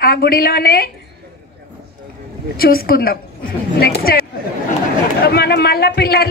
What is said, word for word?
ఆ గుడిలోనే చూసుకుందాం నెక్స్ట్ మనం మళ్ళా పిల్లర్లు